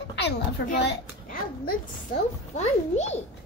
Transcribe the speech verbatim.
I love her butt. That looks so funny.